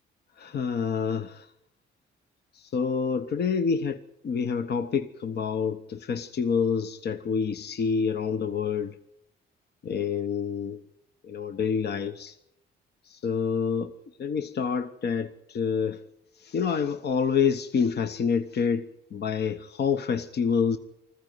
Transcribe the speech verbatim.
Uh, so today we had we have a topic about the festivals that we see around the world in in our daily lives. So let me start that uh, you know I've always been fascinated by how festivals